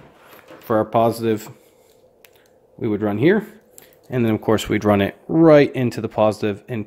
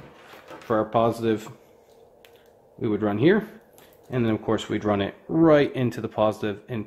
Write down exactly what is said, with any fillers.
For our positive, we would run here, and then of course we'd run it right into the positive in